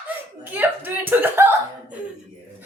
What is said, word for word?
gift दुई टुक्रा